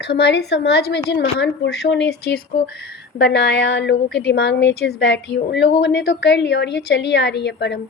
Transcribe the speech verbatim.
हमारे समाज में जिन महान पुरुषों ने इस चीज़ को बनाया, लोगों के दिमाग में ये चीज़ बैठी, उन लोगों ने तो कर लिया और ये चली आ रही है परंपरा।